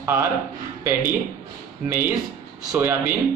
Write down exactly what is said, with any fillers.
are paddy, maize, soybean,